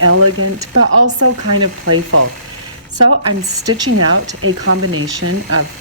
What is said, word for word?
elegant, but also kind of playful. So I'm stitching out a combination of